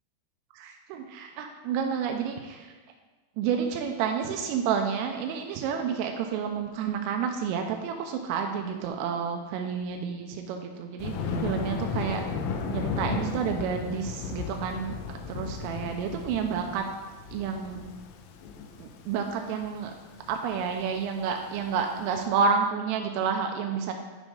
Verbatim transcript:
Ah, enggak enggak enggak, jadi jadi ceritanya sih simpelnya, ini ini sebenarnya lebih kayak ke film kanak-kanak sih ya, tapi aku suka aja gitu, eee, value-nya di situ gitu. Jadi filmnya tuh kayak nyeritain di situ ada gadis gitu kan, terus kayak dia tuh punya bakat yang bakat yang apa ya, ya yang nggak yang nggak nggak semua orang punya gitulah, yang bisa